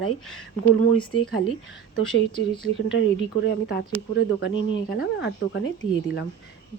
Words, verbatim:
তাই গোলমরিচ দিয়ে খালি। তো সেই চিলি চিকেনটা রেডি করে আমি তাড়াতাড়ি করে দোকানে নিয়ে গেলাম আর দোকানে দিয়ে দিলাম।